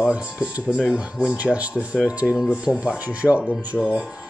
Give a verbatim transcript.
I picked up a new Winchester thirteen hundred pump action shotgun, so